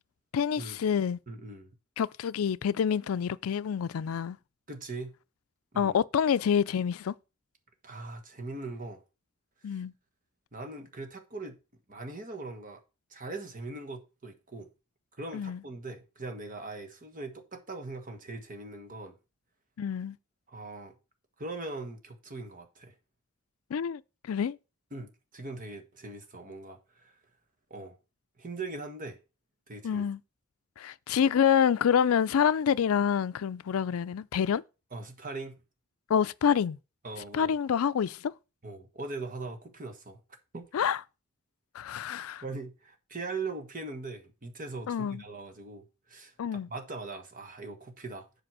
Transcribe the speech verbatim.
음, 테니스, 음, 음. 격투기, 배드민턴 이렇게 해본 거잖아. 그치? 어, 음. 어떤 게 제일 재밌어? 아, 재밌는 거. 응, 나는 그래 탁구를 많이 해서 그런가 잘해서 재밌는 것도 있고 그러면 응, 탁구인데 그냥 내가 아예 수준이 똑같다고 생각하면 제일 재밌는 건 응. 어, 그러면 격투기인 것 같아. 응, 그래? 응, 지금 되게 재밌어. 뭔가 어, 힘들긴 한데 되게 재밌어. 응. 지금 그러면 사람들이랑 그럼 뭐라 그래야 되나? 대련? 어, 스파링? 어, 스파링. 어, 맞아. 스파링도 하고 있어? 어, 어제도 하다가 코피 났어. 아니, 피하려고 피했는데 밑에서 어, 총이 날라가지고 딱 어. 맞자마자 알았어. 아, 이거 코피다.